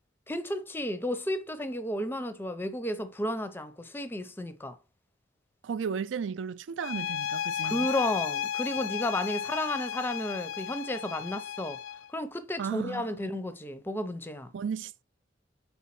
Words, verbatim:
괜찮지. 너 수입도 생기고 얼마나 좋아. 외국에서 불안하지 않고 수입이 있으니까. 거기 월세는 이걸로 충당하면 되니까, 그지? 그럼. 그리고 네가 만약에 사랑하는 사람을 그 현지에서 만났어. 그럼 그때 아, 정리하면 되는 거지. 뭐가 문제야? 언니